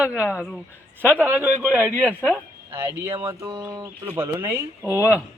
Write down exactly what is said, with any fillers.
સારું સર તારા જોડે કોઈ આઈડિયા છે? આઈડિયામાં તો પેલો ભલો નહીં ઓવા